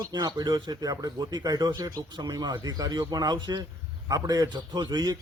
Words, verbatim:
ક્યાં પડ્યો છે તે આપણે ગોતી કાઢ્યો છે. ટૂંક સમયમાં અધિકારીઓ પણ આવશે. આપણે જથ્થો જોઈએ